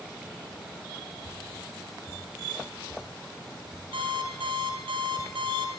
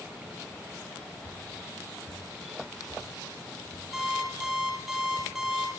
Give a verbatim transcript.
(no speech)